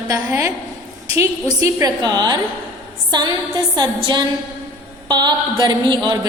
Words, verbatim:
है। ठीक उसी प्रकार संत सज्जन पाप गर्मी और